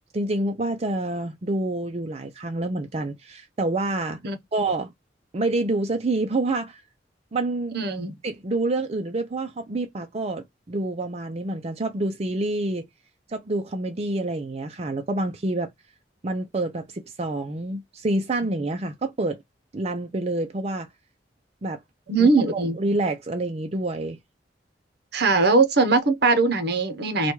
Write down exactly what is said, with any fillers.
จริง ๆ ว่าจะดูอยู่หลายครั้งแล้วเหมือนกัน แต่ว่าอืม ก็ไม่ได้ดูสักที เพราะว่ามันอืม ติดดูเรื่องอื่นด้วย เพราะว่า ฮ็อบบี ปาก็ดูประมาณนี้เหมือนกัน ชอบดูซีรีส์ ชอบดูคอเมดี อะไรอย่างเงี้ยค่ะ แล้วก็บางทีแบบมันเปิดแบบ สิบสอง ซีซัน อย่างเงี้ยค่ะ ก็เปิดรันไปเลย เพราะว่าแบบอืตลก ม รีแลกซ์ อะไรอย่างงี้ด้วย ค่ะ แล้วส่วนมากคุณปาดูหนังใน ในไหนอะ?